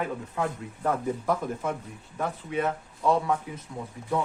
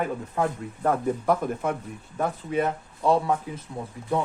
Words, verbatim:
of the fabric, that's the back of the fabric, that's where all markings must be done.